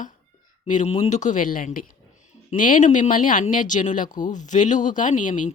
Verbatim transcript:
మీరు ముందుకు వెళ్ళండి. నేను మిమ్మల్ని అన్యజనులకు వెలుగుగా నియమించాను.